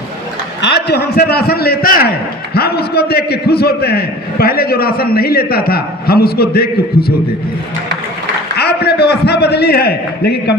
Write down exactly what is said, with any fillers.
आज जो हमसे राशन लेता है हम उसको देख के खुश होते हैं, पहले जो राशन नहीं लेता था हम उसको देख के खुश होते थे। आपने व्यवस्था बदली है लेकिन